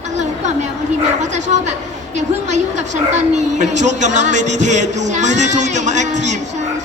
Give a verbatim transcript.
alert กว่าแมวบางทีแมวก็จะชอบแบบอย่าเพิ่งมายุ่งกับฉันตอนนี้เป็นช่วงกำลังเมดิเทตอยู่ไม่ใช่ช่วงจะมาแอคทีฟ